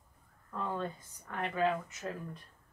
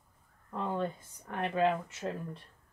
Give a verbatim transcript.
All this eyebrow trimmed.